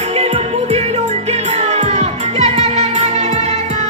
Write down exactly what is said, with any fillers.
que no pudieron quemar.